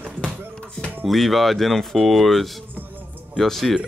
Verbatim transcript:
Levi Denim fours. Y'all see it?